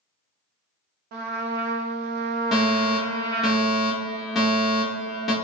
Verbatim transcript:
(no speech)